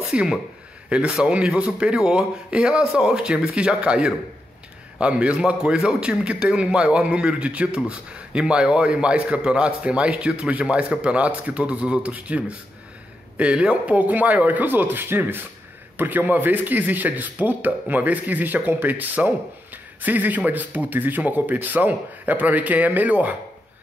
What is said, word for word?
acima. Eles são um nível superior em relação aos times que já caíram. A mesma coisa é o time que tem um maior número de títulos e maior e mais campeonatos, tem mais títulos de mais campeonatos que todos os outros times. Ele é um pouco maior que os outros times, porque uma vez que existe a disputa, uma vez que existe a competição, se existe uma disputa, existe uma competição, é para ver quem é melhor.